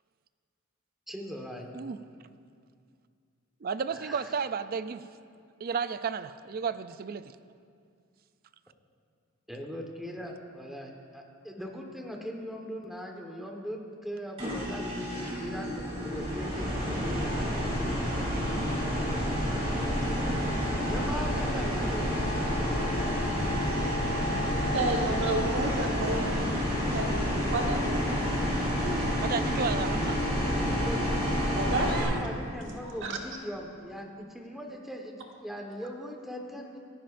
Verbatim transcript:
Chizo right. But the best thing was time, but they give Iraja Canada. You got for disability. Yeah, good kira. But the good thing I came yom do na jo yom do ke aku dah Iran. Yang kecil moja cek yang dia buat kan